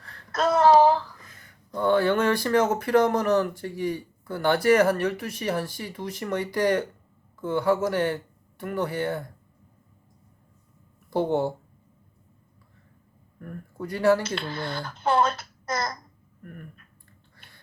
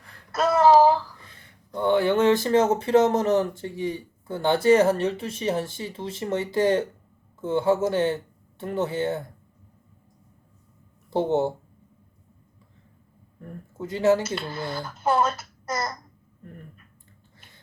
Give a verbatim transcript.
끊어. 어, 영어 열심히 하고 필요하면은 저기 그 낮에 한 열두 시, 한 시, 두 시 뭐 이때 그 학원에 등록해. 보고. 음, 꾸준히 하는 게 중요해. 어, 응. 음.